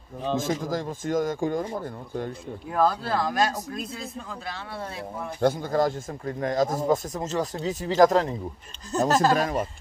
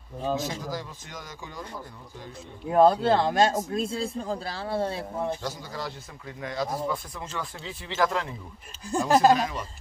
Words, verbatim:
Myslím, že tady prostě dělali jako dohromady, no, to je vyšlo. Jo, to dáme, uklízeli jsme od rána tady. Já jsem tak rád, že jsem klidnej a teď vlastně se můžu vlastně víc být na tréninku. Já musím trénovat.